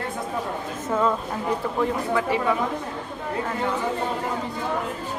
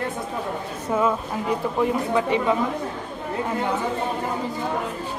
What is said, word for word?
So, andito po yung iba't ibang ano